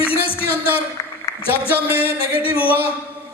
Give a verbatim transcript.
business के अंदर जब जब मैं नेगेटिव हुआ